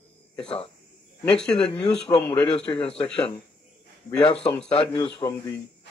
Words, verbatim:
S R. Next, in the news from radio station section, we have some sad news from the